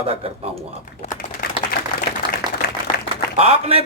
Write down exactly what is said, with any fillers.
वादा करता हूं आपको। आपने